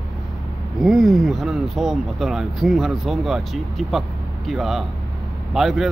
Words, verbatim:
웅 하는 소음, 어떤 궁 하는 소음과 같이 뒷바퀴가 말 그대로